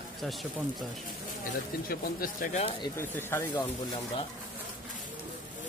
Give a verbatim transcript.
চারশো পঞ্চাশ। এটা তিনশো পঞ্চাশ টাকা। এটা হচ্ছে শাড়ি গাউন বলে আমরা